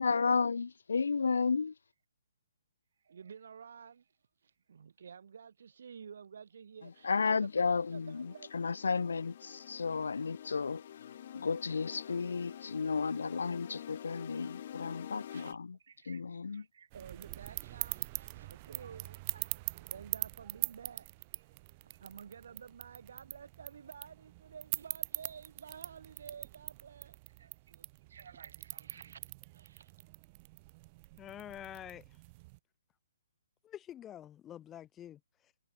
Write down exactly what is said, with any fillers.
Um, amen. You been around? Okay, I'm glad to see you. I'm glad to hear. I So the had question that I'm um an assignment, so I need to go to his feet, you know, and allow him to prepare me. But I'm back now. Amen. Oh, you're back now? Okay. Thank God for being back. I'm gonna get up the mic. God bless everybody. Today's Monday. It's my holiday. God bless. All right. Where'd she go? Little black Jew.